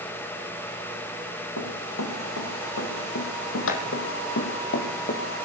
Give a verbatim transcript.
(no speech)